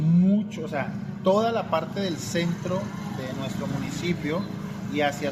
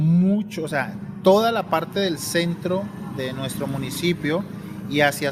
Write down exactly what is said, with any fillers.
mucho, o sea, toda la parte del centro de nuestro municipio y hacia